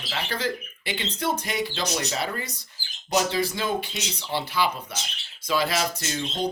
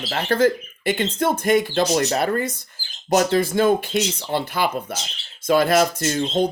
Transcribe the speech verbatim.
the back of it, it can still take double A batteries, but there's no case on top of that. So I'd have to hold